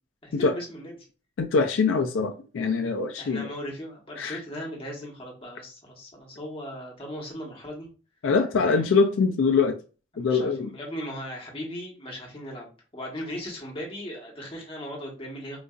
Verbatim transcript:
أنتم هتبقى باسم النادي. أنتم وحشين أوي الصراحة، يعني احنا وحشين. مقرفين بقى، الفليك ده متهزم خلاص بقى، بس خلاص خلاص، هو طالما وصلنا المرحلة دي. قلبت على أنشيلوتي أنتوا دلوقتي. مش ده عارفين يا ابني، ما هو يا حبيبي مش عارفين نلعب، وبعدين فينيسيوس ومبابي داخلين خناقة مع بعض قدامي، اللي هي